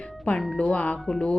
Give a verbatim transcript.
పండ్లు, ఆకులు,